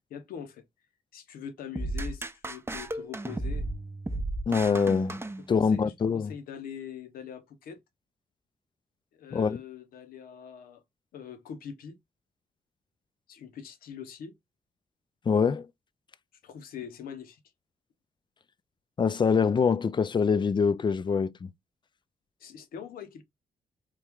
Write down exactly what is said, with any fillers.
Il y a tout en fait. Si tu veux t'amuser, si tu veux te, te reposer, Euh, je te tour en conseille, je te bateau. conseille d'aller d'aller à Phuket, Ouais. euh, d'aller à euh, Koh Phi Phi. C'est une petite île aussi. Ouais. Je trouve que c'est c'est magnifique. Ah, ça a l'air beau en tout cas sur les vidéos que je vois et tout. C- C'était en voie